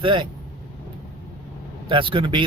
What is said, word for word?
thing. That's going to be